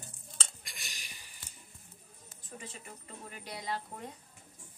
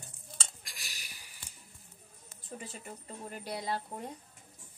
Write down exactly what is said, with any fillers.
ছোট ছোট একটু করে ডেলা করে